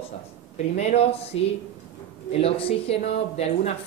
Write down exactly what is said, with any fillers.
cosas. Primero, si el oxígeno de alguna